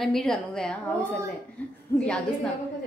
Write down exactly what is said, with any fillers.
मीठ घालूंक जाय हांव विसरलें यादूच ना